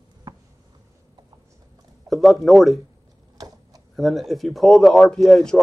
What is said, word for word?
Good luck, Nordy. And then if you pull the R P A